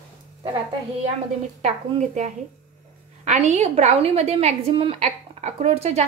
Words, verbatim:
तर आता हे यामध्ये मी टाकून घेते आहे. आणि ब्राउनीमध्ये मॅक्झिमम अक्रोडचा